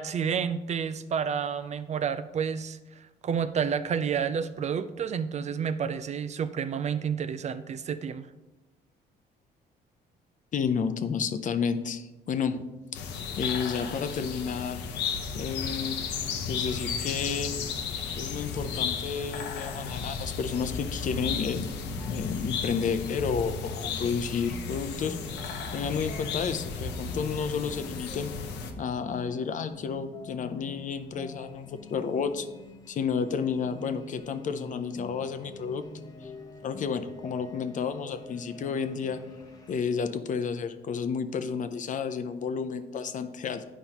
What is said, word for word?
accidentes, para mejorar pues como tal la calidad de los productos. Entonces me parece supremamente interesante este tema. Sí, no, Tomás, totalmente. Bueno, eh, ya para terminar, eh, pues decir que es muy importante el día de mañana las personas que quieren eh, eh, emprender o, o producir productos, tengan muy en cuenta esto, que de pronto no solo se limiten a, a decir, ay, quiero llenar mi empresa en un futuro de robots, sino determinar, bueno, qué tan personalizado va a ser mi producto. Claro que, bueno, como lo comentábamos al principio, hoy en día eh, ya tú puedes hacer cosas muy personalizadas y en un volumen bastante alto.